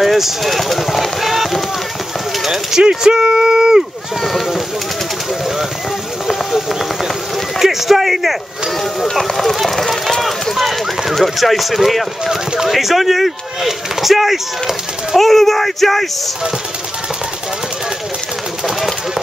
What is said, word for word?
Players. G two! Get straight in there! We've got Jason here. He's on you! Jace! All the way, Jace!